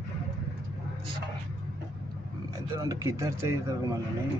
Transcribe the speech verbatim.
इधर किधर चाहिए तेरे को मालूम नहीं।